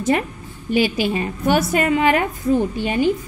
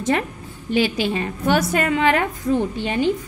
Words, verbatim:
लेते हैं। फर्स्ट है हमारा फ्रूट यानी